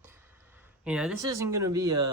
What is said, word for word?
You know, this isn't going to be a